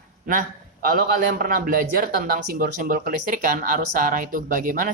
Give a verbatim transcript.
Nah, kalau kalian pernah belajar tentang simbol-simbol kelistrikan, arus searah itu bagaimana